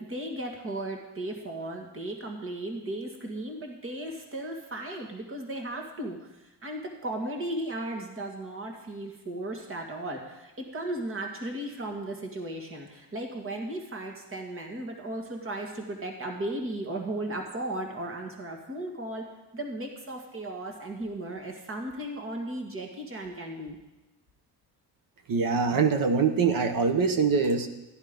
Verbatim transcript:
they get hurt, they fall, they complain, they scream, but they still fight because they have to. And the comedy he adds does not feel forced at all. It comes naturally from the situation. Like when he fights ten men but also tries to protect a baby or hold a fort or answer a phone call, the mix of chaos and humor is something only Jackie Chan can do. Yeah, and the one thing I always enjoy is